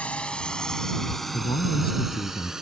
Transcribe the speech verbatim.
The wall runs confusing.